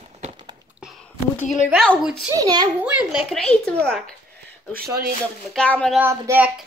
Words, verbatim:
Moeten jullie wel goed zien, hè, hoe ik lekker eten maak. Oh, sorry dat ik mijn camera bedek.